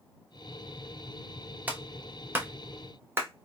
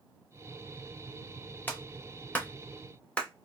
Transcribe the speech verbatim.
(no speech)